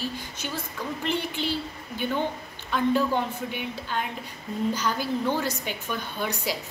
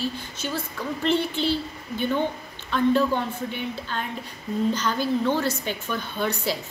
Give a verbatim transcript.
She was completely, you know, underconfident and having no respect for herself.